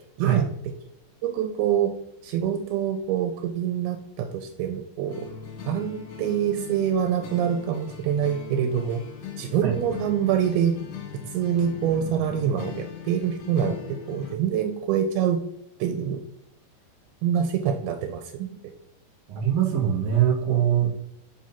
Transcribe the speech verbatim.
はい。で、結局こう、仕事をこう、クビになったとしても、こう、安定性はなくなるかもしれないけれども、自分はい。の頑張りで普通にこう、サラリーマンをやっている人なんて、こう、全然超えちゃうっていう、そんな世界になってますよね。ありますもんね。こう、